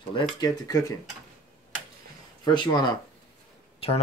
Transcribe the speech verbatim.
So let's get to cooking. First you want to